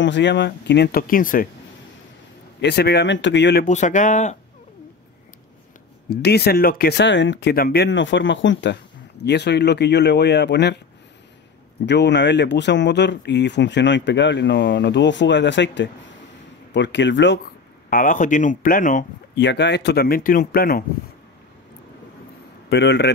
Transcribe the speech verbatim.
¿cómo se llama? quinientos quince. Ese pegamento que yo le puse acá, dicen los que saben que también no forma juntas. Y eso es lo que yo le voy a poner. Yo una vez le puse a un motor y funcionó impecable, no, no tuvo fugas de aceite. Porque el block abajo tiene un plano y acá esto también tiene un plano. Pero el